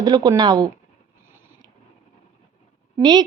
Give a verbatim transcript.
వదులుకున్నావు. నీ